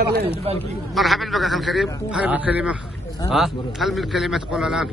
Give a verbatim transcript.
مرحبا بك اخي الكريم، هل من كلمه؟ ها؟ هل من كلمه تقولها الان؟